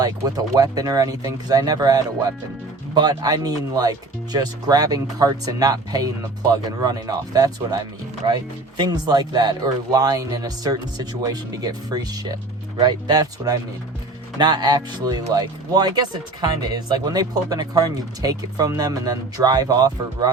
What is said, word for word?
like with a weapon or anything, because I never had a weapon. But I mean like just grabbing carts and not paying the plug and running off. That's what I mean, right? Things like that, or lying in a certain situation to get free shit, right? That's what I mean. Not actually like, well, I guess it kind of is. Like when they pull up in a car and you take it from them and then drive off or run